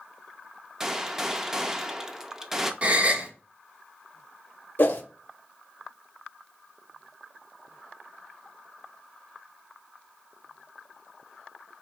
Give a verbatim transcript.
(no speech)